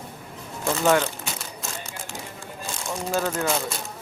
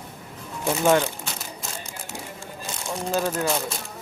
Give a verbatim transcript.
തൊള്ളായിരം, ഒന്നര ദിനാറ്.